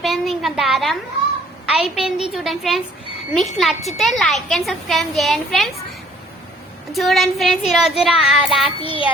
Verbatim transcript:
అయిపోయింది ఇంకా దారం అయిపోయింది. చూడండి ఫ్రెండ్స్, మీకు నచ్చితే లైక్ అండ్ సబ్స్క్రైబ్ చేయండి ఫ్రెండ్స్. చూడండి ఫ్రెండ్స్, ఈరోజు రా రాఖీ